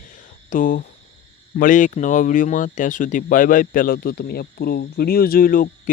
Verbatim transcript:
તો મળીએ એક નવા વિડીયોમાં, ત્યાં સુધી બાય બાય. પહેલાં તો તમે આ પૂરો વિડીયો જોઈ લો.